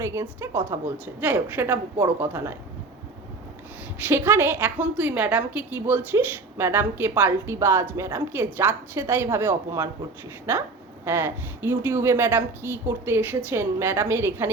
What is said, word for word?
এগেনস্টে কথা বলছে, যাই হোক সেটা বড় কথা নয়। সেখানে এখন তুই ম্যাডামকে কি বলছিস, ম্যাডামকে পাল্টিবাজ, ম্যাডামকে যাচ্ছে তাই ভাবে অপমান করছিস না। হ্যাঁ, ইউটিউবে ম্যাডাম কি করতে এসেছেন, ম্যাডামের এখানে